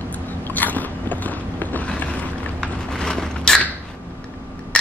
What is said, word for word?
(no speech)